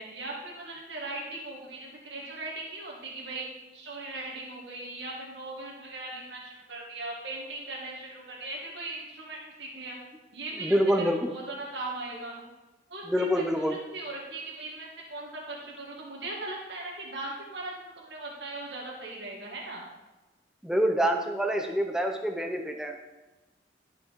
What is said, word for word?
या फिर मतलब जैसे राइटिंग हो गई, जैसे क्रिएटिव राइटिंग नहीं होती कि भाई स्टोरी राइटिंग हो गई, या फिर नॉवेल्स वगैरह लिखना शुरू कर दिया, पेंटिंग करना शुरू कर दिया, या फिर कोई इंस्ट्रूमेंट सीख लिया, ये भी जैसे बिल्कुल, मेरे को बिल्कुल। बहुत ज़्यादा काम आएगा। तो बिल्कुल, चीज़ें बिल्कुल। कन्फ्यूजन सी हो रखी है कि भाई इनमें से कौन-सा परस्यू करूँ? तो मुझे ऐसा लगता है ना कि डांसिंग वाला जैसे तुमने बताया वो ज़्यादा सही रहेगा, है ना? बिल्कुल, डांसिंग वाला इसलिए बताया उसके बेनिफिट हैं।